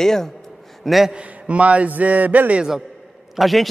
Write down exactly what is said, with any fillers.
né? Mas, é, beleza. A gente